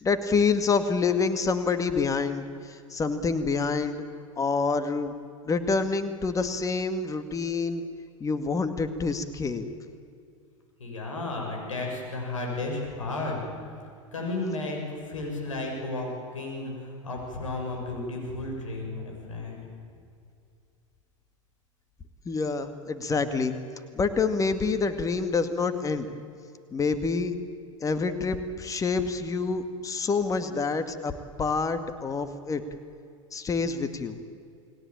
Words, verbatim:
that feels of leaving somebody behind, something behind, or returning to the same routine you wanted to escape. Yeah, that's the hardest part. Coming back feels like walking up from a beautiful dream, my friend. Yeah, exactly. But uh, maybe the dream does not end. Maybe every trip shapes you so much that a part of it stays with you.